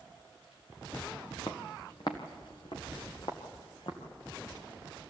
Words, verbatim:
(no speech)